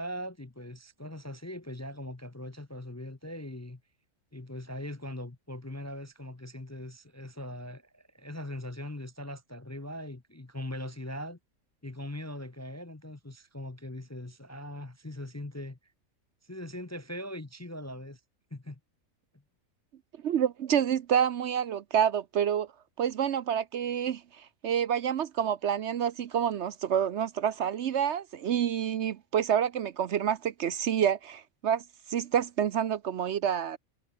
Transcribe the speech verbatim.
y pues cosas así, pues ya como que aprovechas para subirte y, y pues ahí es cuando por primera vez como que sientes esa, esa sensación de estar hasta arriba y, y con velocidad y con miedo de caer, entonces pues como que dices, ah, sí se siente, sí se siente feo y chido a la vez. De hecho, sí está muy alocado, pero pues bueno, para que eh, vayamos como planeando así como nuestro, nuestras salidas y pues ahora que me confirmaste que sí, eh, vas, sí estás pensando como ir a